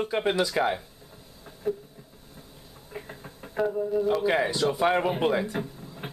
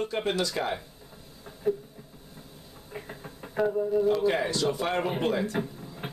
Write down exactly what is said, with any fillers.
Look up in the sky. Okay, so fire one bullet.